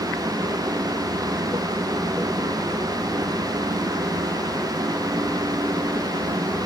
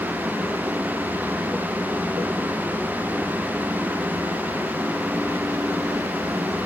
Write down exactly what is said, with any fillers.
(no speech)